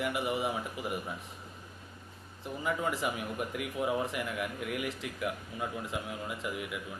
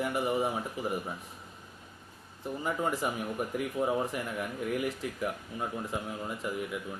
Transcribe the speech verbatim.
గంట చదువుదామంటే కుదరదు friends. So ఉన్నటువంటి సమయం ఒక త్రీ ఫోర్ అవర్స్ అయినా కానీ రియలిస్టిక్గా ఉన్నటువంటి సమయంలోనే చదివేటటువంటి